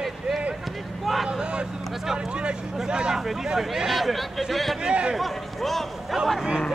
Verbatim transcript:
Let's go.